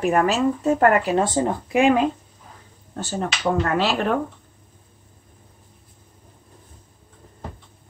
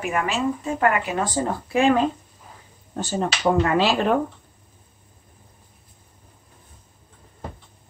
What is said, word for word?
rápidamente para que no se nos queme, no se nos ponga negro.